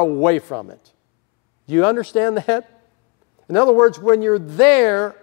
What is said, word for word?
away from it. Do you understand that? In other words, when you're there